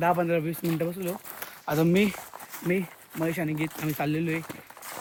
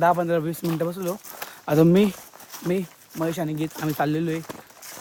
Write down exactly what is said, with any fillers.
दहा पंधरा वीस मिनटं बसलो. आता मी मी महेश आणि गीत आम्ही चाललेलो आहे